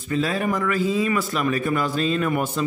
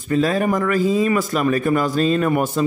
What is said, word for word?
बिस्मिल्लाहिर्रहमानिर्रहीम। अस्सलाम वालेकुम नाज़रीन। मौसम